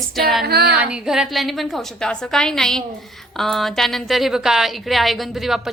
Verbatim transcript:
मिस्टरांनी आणि घरातल्यांनी पण खाऊ शकता, असं काही नाही. त्यानंतर हे बघा इकडे आहे गणपती बाप्पा